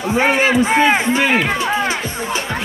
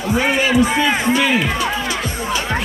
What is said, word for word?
A little over six minutes.